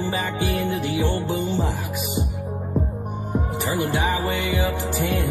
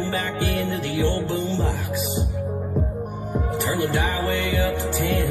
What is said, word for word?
Back into the old boombox. Turn the dial way up to ten.